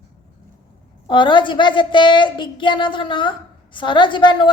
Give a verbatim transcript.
ଅର ଯିବା ଯେତେ ବିଜ୍ଞାନ ଧନ ସର ଯିବା ନୂଆ